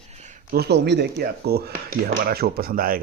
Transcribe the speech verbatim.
दोस्तों उम्मीद है कि आपको ये हमारा शो पसंद आएगा।